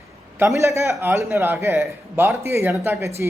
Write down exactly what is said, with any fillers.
தமிழக ஆளுநராக பாரதிய ஜனதா கட்சி